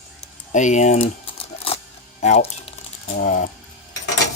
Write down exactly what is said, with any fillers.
A N out. Uh,